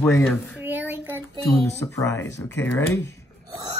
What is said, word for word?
way of really good doing the surprise. Okay, ready?